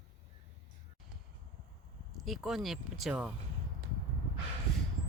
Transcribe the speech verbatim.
이 꽃 예쁘죠?